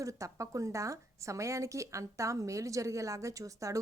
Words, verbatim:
తప్పకుండా సమయానికి అంతా మేలు జరిగేలాగా చూస్తాడు.